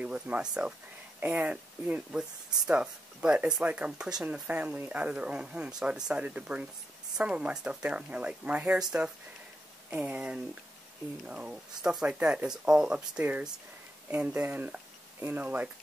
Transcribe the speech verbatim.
with myself and you know, with stuff, but it's like I'm pushing the family out of their own home, so I decided to bring some of my stuff down here, like my hair stuff and you know stuff like that is all upstairs, and then you know like